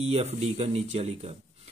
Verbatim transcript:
E F D का नीचे वाली कैप।